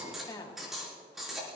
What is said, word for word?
fat